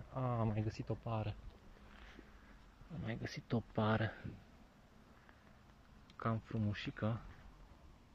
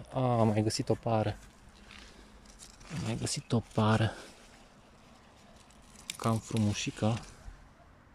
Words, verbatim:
Oh, am mai găsit o pară. Am mai găsit o pară. Cam frumușică.